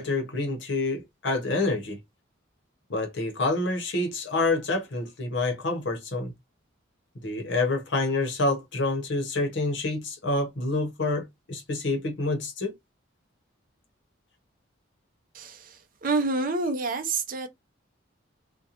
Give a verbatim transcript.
lighter green to add energy, but the calmer shades are definitely my comfort zone. Do you ever find yourself drawn to certain shades of blue for specific moods too? Mm-hmm, yes, that